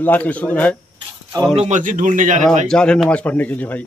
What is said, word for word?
अल्लाह का शुक्र है। अब हम लोग मस्जिद ढूंढने जा रहे हैं भाई, जा रहे हैं नमाज पढ़ने के लिए भाई।